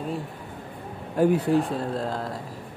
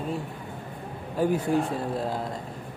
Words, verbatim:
नहीं, अभी सही से नज़र आ रहा है।